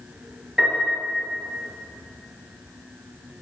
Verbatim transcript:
(no speech)